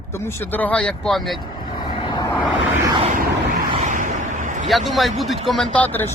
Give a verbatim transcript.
тому що дорога як пам'ять. Я думаю, будуть коментатори,